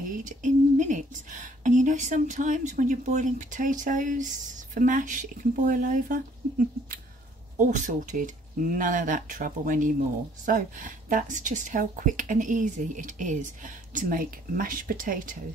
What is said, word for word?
in minutes. And you know, sometimes when you're boiling potatoes for mash, it can boil over. All sorted, none of that trouble anymore. So that's just how quick and easy it is to make mashed potatoes.